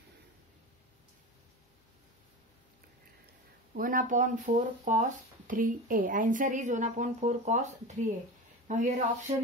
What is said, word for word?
one upon four cos three a. Answer is one upon four cos three a. Now here option